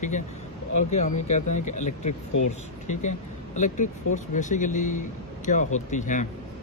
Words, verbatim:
ठीक है। आगे हम कहते हैं कि इलेक्ट्रिक फोर्स, ठीक है। इलेक्ट्रिक फोर्स बेसिकली क्या होती है,